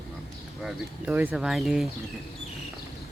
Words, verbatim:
โดยสบายดี